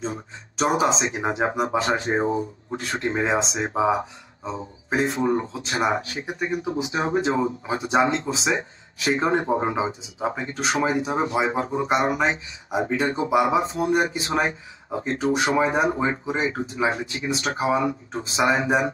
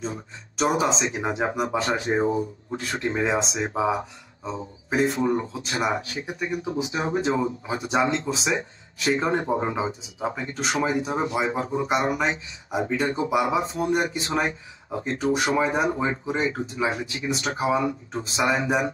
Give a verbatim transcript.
জড়তা আছে কিনা, যে আপনার বাসায় সে ও গুটিসুটি মেরে আছে বা পেনিফুল হচ্ছে না, সেক্ষেত্রে কিন্তু বুঝতে হবে যে ও হয়তো জার্নি করছে, সেই কারণে প্রবলেমটা হইতেছে। তো আপনাকে একটু সময় দিতে হবে, ভয় পাওয়ার কোনো কারণ নাই। আর বিড়ালকেও বারবার ফোন দেওয়ার কিছু নাই, একটু সময় দেন, ওয়েট করে একটু লাগলে চিকেন স্টক খাওয়ান, একটু স্যালাইন দেন।